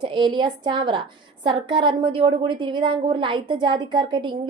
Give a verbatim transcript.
ഏലിയാസ് ചാവറ. സർക്കാർ അനുമതിയോടുകൂടി തിരുവിതാംകൂറിൽ അയിത്ത ജാതിക്കാർക്കായിട്ട്